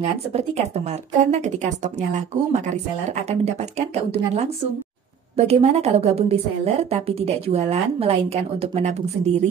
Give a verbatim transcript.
Seperti customer, karena ketika stoknya laku, maka reseller akan mendapatkan keuntungan langsung. Bagaimana kalau gabung reseller tapi tidak jualan, melainkan untuk menabung sendiri?